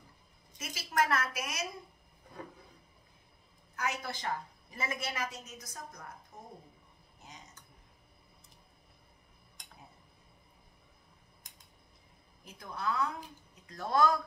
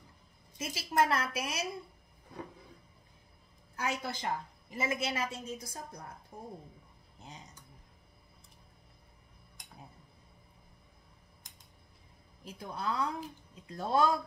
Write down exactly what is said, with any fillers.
titikman natin. Ah, ito siya. Ilalagay natin dito sa plato. Yan. Yan. Ito ang itlog.